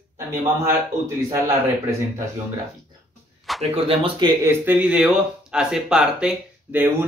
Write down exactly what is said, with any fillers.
también vamos a utilizar la representación gráfica. Recordemos que este video hace parte de un